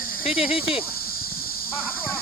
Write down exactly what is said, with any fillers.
Sini, sini.